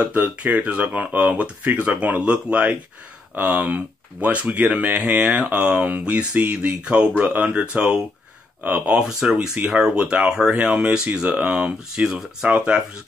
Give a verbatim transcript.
what the characters are going, uh, what the figures are going to look like. Um, once we get them in hand, um, we see the Cobra Undertow uh, officer. We see her without her helmet. She's a um, she's a South African